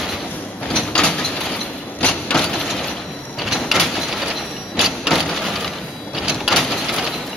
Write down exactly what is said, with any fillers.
(no speech)